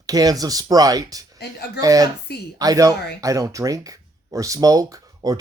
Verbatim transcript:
cans of Sprite. And a girl cannot see. I'm I don't. Sorry. I don't drink or smoke